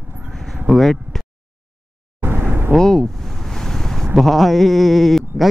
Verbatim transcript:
Wait. ओ भाई